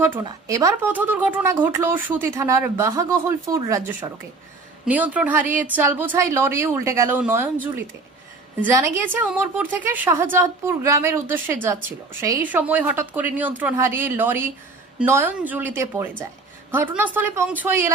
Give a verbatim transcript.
ঘটনা এবার পথ দুর্ঘটনা ঘটল সুতি থানার বাহাগহলপুর রাজ্য সড়কে। নিয়ন্ত্রণ হারিয়ে চাল বোঝাই লরি উল্টে গেল নয়নজুলিতে। জানা গিয়েছে উমরপুর থেকে শাহজাদপুর গ্রামের উদ্দেশ্যে যাচ্ছিল, সেই সময় হঠাৎ করে নিয়ন্ত্রণ হারিয়ে লরি নয়নজুলিতে পড়ে যায়। ঘটনাস্থলে পৌঁছয়